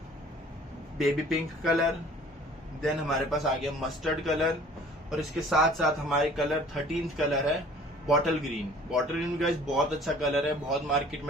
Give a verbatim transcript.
Baby pink colour, then हमारे पास आ गया mustard colour, और इसके साथ साथ हमारे कलर थर्टीन्थ कलर है bottle green. Bottle green guys बहुत अच्छा कलर है, बहुत मार्केट में